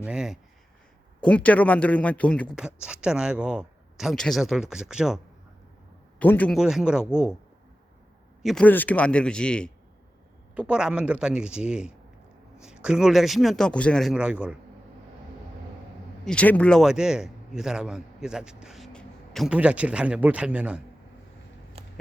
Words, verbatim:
네. 공짜로 만들어준 건 돈 주고 파, 샀잖아요. 그거. 자동차 회사들도 그죠? 돈 준 거 한 거라고. 이 브랜드 시키면 안 되는 거지. 똑바로 안 만들었다는 얘기지. 그런 걸 내가 십 년 동안 고생을 한 거라고, 이걸. 이 차에 물 나와야 돼. 이 사람은. 이 사람, 정품 자체를 달면, 뭘 달면은.